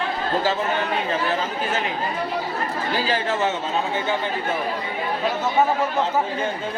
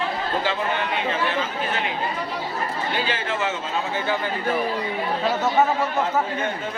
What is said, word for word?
দোকানে